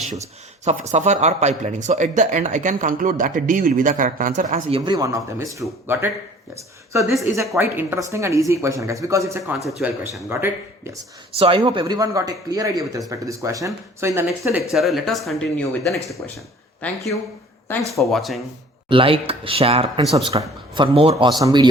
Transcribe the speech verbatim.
issues, suffer or pipelining. So at the end I can conclude that D will be the correct answer as every one of them is true. Got it? Yes. So this is a quite interesting and easy question, guys, because it's a conceptual question. Got it? Yes. So I hope everyone got a clear idea with respect to this question. So in the next lecture, let us continue with the next question. Thank you. Thanks for watching. Like, share and subscribe for more awesome videos.